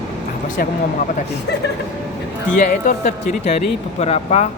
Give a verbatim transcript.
Apa sih aku ngomong apa tadi? Dia itu terdiri dari beberapa